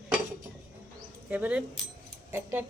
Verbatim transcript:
এবারে একটা